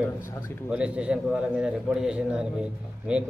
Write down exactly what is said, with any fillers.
police స్టేషన్కి వాళ్ళ మీద రిపోర్ట్ చేసిన దానికి మీకు